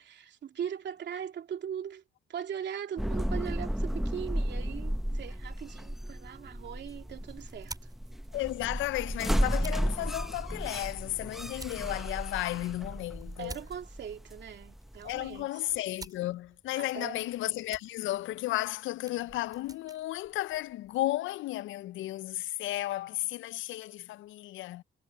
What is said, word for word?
Vira pra trás, tá todo mundo. Pode olhar, todo mundo pode olhar pro seu biquíni. E aí você rapidinho foi lá, amarrou e deu tudo certo. Exatamente, mas eu tava querendo fazer um topless. Você não entendeu ali a vibe do momento. Era o conceito, né? Era um conceito. Mas ainda bem que você me avisou, porque eu acho que eu teria pago muita vergonha, meu Deus do céu, a piscina cheia de família.